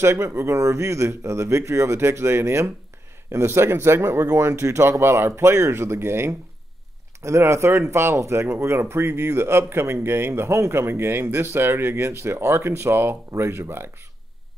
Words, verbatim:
segment, we're going to review the, uh, the victory over the Texas A and M. In the second segment, we're going to talk about our players of the game. And then our third and final segment, we're going to preview the upcoming game, the homecoming game, this Saturday against the Arkansas Razorbacks.